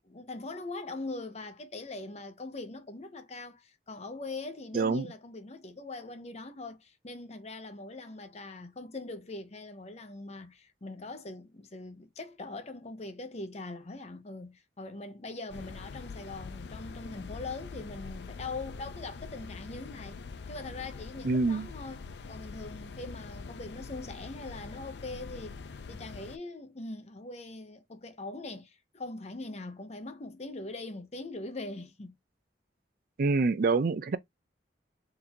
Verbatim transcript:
thành phố nó quá đông người và cái tỷ lệ mà công việc nó cũng rất là cao. Còn ở quê thì đương nhiên Đúng. là công việc nó chỉ có quay quanh như đó thôi, nên thật ra là mỗi lần mà Trà không xin được việc hay là mỗi lần mà mình có sự sự trắc trở trong công việc thì Trà là hối hận. Ừ, hồi mình bây giờ mà mình ở trong Sài Gòn, trong trong thành phố lớn thì mình phải đâu đâu có gặp cái tình trạng như thế này, nhưng mà thật ra chỉ những lúc đó thôi. Còn bình thường khi mà công việc nó suôn sẻ hay là nó ok thì thì Trà nghĩ ừ, ở quê ok ổn nè, không phải ngày nào cũng phải mất một tiếng rưỡi đi một tiếng rưỡi về. Ừ, đúng.